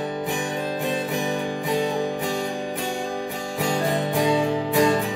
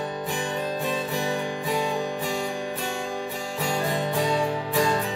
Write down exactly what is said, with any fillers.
(no speech)